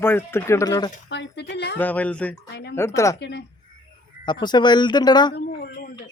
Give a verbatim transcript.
പഴുത്തൊക്കെ ഉണ്ടല്ലോ അവിടെ വലുത് എടുത്തടാ അപ്പൊ വലുതുണ്ടടാ.